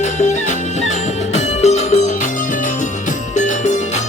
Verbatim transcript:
(no speech)